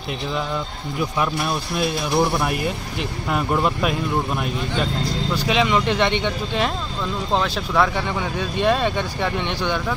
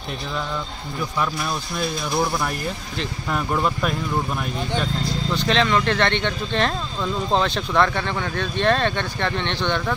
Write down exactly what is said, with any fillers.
ठेकेदार जो फर्म है उसने रोड बनाई है जी, गुणवत्ताहीन रोड बनाई गई, क्या कहेंगे? उसके लिए हम नोटिस जारी कर चुके हैं और उनको आवश्यक सुधार करने को निर्देश दिया है। अगर इसके आदमी नहीं सुधरता